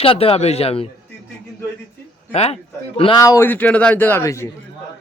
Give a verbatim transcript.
পরিষ্কার দেখা পেয়েছি আমি। হ্যাঁ না ওই ট্রেনে আমি দেখা পেয়েছি।